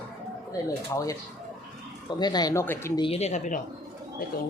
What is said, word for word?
ได้เลยเขาเห็ดผมเห็ดให้นกก็กินดีอยู่ด้วยครับพี่น้องได้ตรง